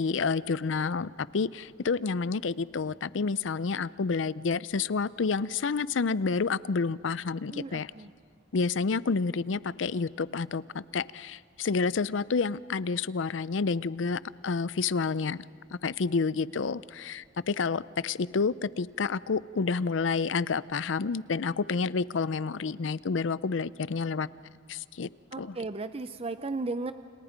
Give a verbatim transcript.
Di, eee, jurnal, tapi itu nyamannya kayak gitu. Tapi misalnya aku belajar sesuatu yang sangat-sangat baru aku belum paham gitu Mmm, ya, oke. biasanya aku dengerinnya pakai YouTube atau pakai segala sesuatu yang ada suaranya dan juga, eee, visualnya, pakai video gitu. Tapi kalau teks itu ketika aku udah mulai agak paham dan aku pengen recall memori, nah itu baru aku belajarnya lewat teks gitu. Oke, berarti disesuaikan dengan